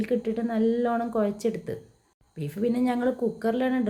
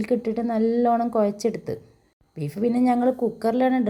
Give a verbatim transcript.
ഇട്ടിട്ട് നല്ലോണം കുഴച്ചെടുത്ത്. ബീഫ് പിന്നെ ഞങ്ങൾ കുക്കറിലാണ്